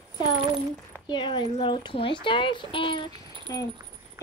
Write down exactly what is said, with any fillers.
So here are little toy stars, and and